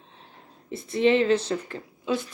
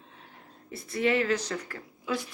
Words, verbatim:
із цієї вишивки. Ось